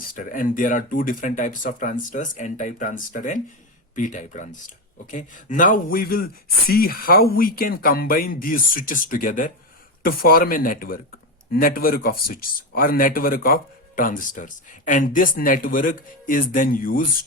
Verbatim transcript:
transistor, and there are two different types of transistors, n-type transistor and p-type transistor. Okay, now we will see how we can combine these switches together to form a network network of switches or network of transistors, and this network is then used